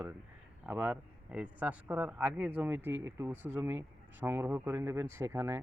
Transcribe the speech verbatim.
করেন। আবার এই চাষ করার আগে জমিটি একটু উঁচু জমি সংগ্রহ করে নেবেন, সেখানে